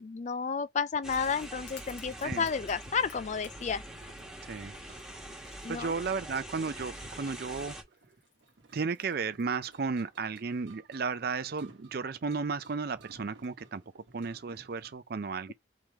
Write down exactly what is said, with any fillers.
no pasa nada, entonces te empiezas a Sí, desgastar, como decías, sí. Pues ¿no? yo la verdad cuando yo cuando yo tiene que ver más con alguien, la verdad eso yo respondo más cuando la persona como que tampoco pone su esfuerzo, cuando alguien